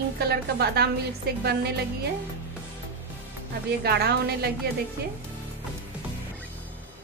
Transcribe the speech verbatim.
Pink colour का बादाम milk shake बनने लगी है। अब ये गाढ़ा होने लगी है, देखिए।